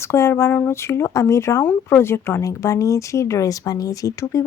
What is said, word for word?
Square বানানো ছিল। আমি রাউন্ড প্রজেক্ট অনেক বানিয়েছি, ড্রেস বানিয়েছি, টুপি